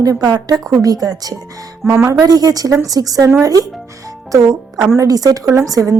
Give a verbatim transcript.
পাহাড়টা খুবই কাছে। মামার বাড়ি গেছিলাম সিক্স জানুয়ারি, তো আমরা ডিসাইড করলাম সেভেন